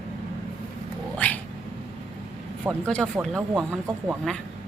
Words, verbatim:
ฝนก็จะฝนแล้วห่วงมันก็ห่วงนะ